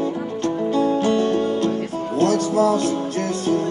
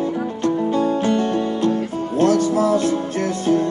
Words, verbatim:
One small suggestion.